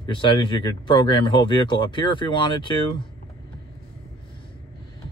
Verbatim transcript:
Your settings, you could program your whole vehicle up here if you wanted to.